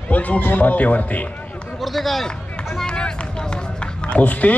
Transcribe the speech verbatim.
पाठीवरती कुस्ती